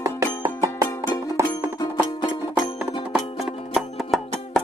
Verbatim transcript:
(no speech)